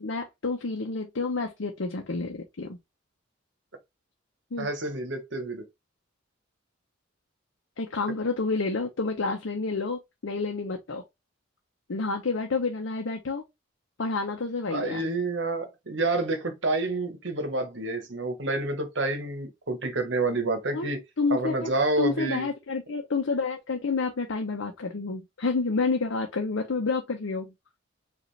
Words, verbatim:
मैं तुम फीलिंग लेते हो, मैं असलियत में जाके ले लेती हूँ। हम्म, ऐसे नहीं लेते फिर। एक काम करो, तुम ही ले लो। तुम्हें क्लास लेनी है लो, नहीं लेनी मत दो। नहा के बैठो, बिना नहाए बैठो, पढ़ाना तो सिर्फ वही है। भाई यार देखो, टाइम की बर्बादी है इसमें। ऑफलाइन में तो टाइम खोटी करने वाली बात है हाँ, कि तुमसे अपना जाओ तुमसे अभी। बहस करके तुमसे बहस करके मैं अपना टाइम बर्बाद कर रही हूँ। मैं नहीं बर्बाद कर रही हूँ, मैं तुम्हें ब्लॉक कर रही हूँ।